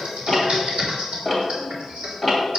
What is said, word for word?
(no speech)